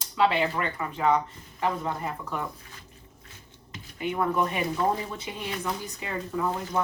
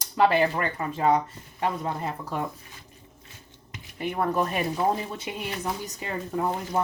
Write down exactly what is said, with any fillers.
My bad, breadcrumbs, y'all. That was about a half a cup. And you want to go ahead and go in there with your hands. Don't be scared. You can always wash.